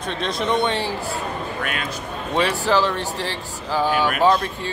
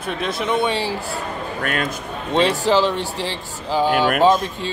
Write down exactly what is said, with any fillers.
Traditional wings. Ranch. With celery sticks. Uh, barbecue.